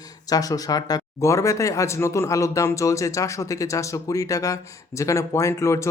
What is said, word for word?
চারশো ষাট টাকা। গড়বেতায় আজ নতুন আলুর দাম চলছে চারশো থেকে চারশো কুড়ি টাকা, যেখানে পয়েন্ট লোড